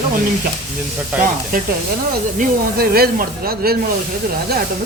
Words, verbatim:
ಒಂದು ನಿಮಿಷ ಸೆಟ್ ನೀವು ಒಂದ್ಸರಿ ರೇಸ್ ಮಾಡ್ತೀರಾ, ಅದು ರೇಸ್ ಮಾಡೋ ಅವಶ್ಯಕತೆ ಇಲ್ಲ, ಅದೇ ಆಟೋಮೆಟಿಕ್